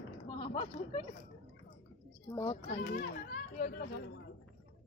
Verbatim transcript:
মা খালি